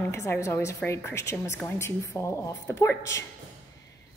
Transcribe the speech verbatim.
because I was always afraid Christian was going to fall off the porch.